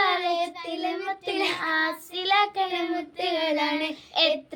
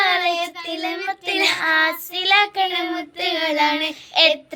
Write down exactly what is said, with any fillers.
ആലയത്തിലെ മുത്തിലെ ആശ്രിലാക്കണ മുത്തുകളാണ് എത്ര